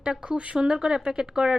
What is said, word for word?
এটা খুব সুন্দর করে প্যাকেট করার